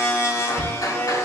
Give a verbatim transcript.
(no speech)